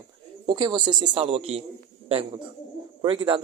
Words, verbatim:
Por que você se instalou aqui? Pergunto. Por que dá